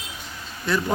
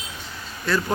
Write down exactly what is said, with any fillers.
এরপর